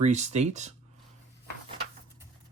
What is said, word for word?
free states.